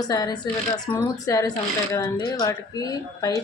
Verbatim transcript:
saris smooth saris ఉంటాయి కదండి, వాటికి పై